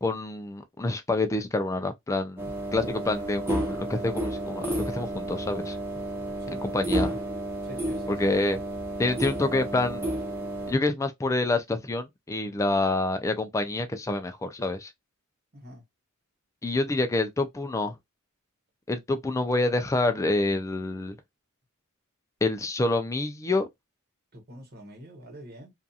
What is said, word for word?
con unos espaguetis carbonara, plan clásico, plan de con lo que hacemos, lo que hacemos juntos, ¿sabes? En compañía. Sí, sí, sí. Porque tiene, tiene un toque, plan, yo creo que es más por la situación y la, y la compañía que sabe mejor, ¿sabes? Uh-huh. Y yo diría que el top uno, el top uno voy a dejar el, el solomillo. Top uno solomillo, vale, bien.